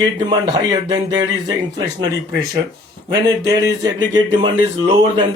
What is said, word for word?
demand higher, then there is the inflationary pressure. When it, there is aggregate demand is lower than